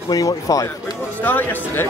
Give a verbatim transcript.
when you want your five? Yeah, we watched start yesterday.